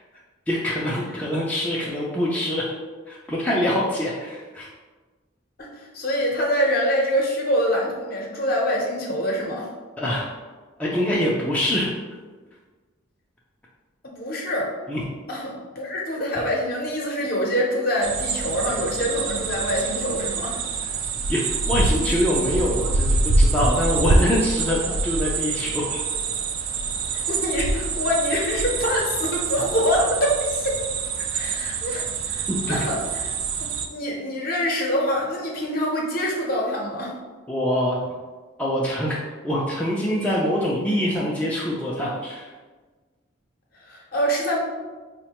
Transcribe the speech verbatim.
也可能可能吃，可能不吃，不太了解。所以他在人类这个虚构的蓝图里面是住在外星球的，是吗？啊，呃，应该也不是。不是，嗯，不是住在外星球，那意思是有些住在地球，然后有些可能住在外星球，是吗？也外星球有没有我真是不知道，但是我认识的他住在地球。你我你是半死不活的东西。你你认识的话，那你平常会接触到他吗？我啊，我曾我曾经在某种意义上接触过他。呃，是在